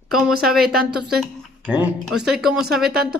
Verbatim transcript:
¿Cómo sabe tanto usted? ¿Eh? ¿Usted cómo sabe tanto?